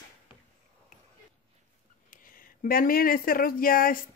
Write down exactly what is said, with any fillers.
Vean, miren, este arroz ya está